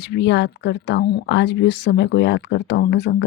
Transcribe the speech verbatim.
भी याद करता हूँ, आज भी उस समय को याद करता हूँ ना संगत।